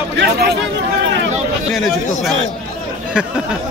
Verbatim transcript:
Nenecik de sana.